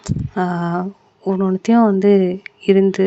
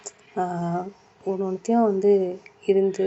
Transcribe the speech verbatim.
ஒன்று ஒன்றுத்தையும் வந்து இருந்து